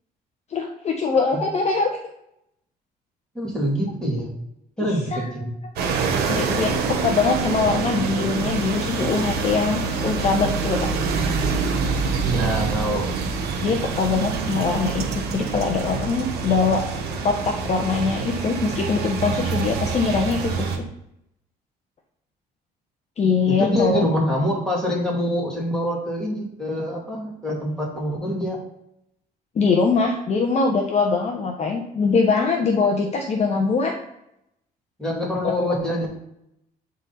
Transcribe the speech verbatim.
Lucu banget. Kan bisa gitu ya. Kan lebih Bisa. kecil. Dia tuh suka banget sama warna birunya, biru susu U H T yang ultra betul lah. Ya tahu. Dia suka banget sama warna itu. Jadi kalau ada orang bawa kotak warnanya itu, meskipun itu bukan susu, dia pasti ngiranya itu susu. Itu Dia dia di kalau rumah kamu pas sering kamu sering bawa ke ini ke apa ke tempat kamu bekerja. di rumah, di rumah udah tua banget ngapain? Gede banget dibawa di tas juga nggak muat. Nggak nggak pernah kamu bawa jalan.